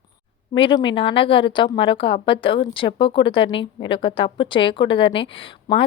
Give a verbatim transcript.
మీరు మీ నాన్నగారితో మరొక అబద్ధం చెప్పకూడదని, మీరొక తప్పు చేయకూడదని మా